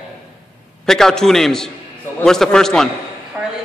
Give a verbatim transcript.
Pick out two names. So what's, what's the first one?